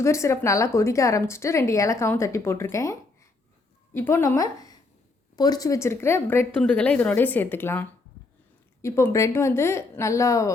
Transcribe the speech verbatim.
Sugar syrup நல்லா கொதிக்க ஆரம்பிச்சிட்டு ரெண்டு ஏலக்காவும் தட்டி போட்டிருக்கேன். இப்போது நம்ம பொரிச்சு வச்சுருக்கிற ப்ரெட் துண்டுகளை இதனோடய சேர்த்துக்கலாம். இப்போ ப்ரெட் வந்து நல்லா